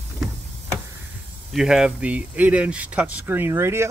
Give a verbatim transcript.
You have the eight inch touchscreen radio.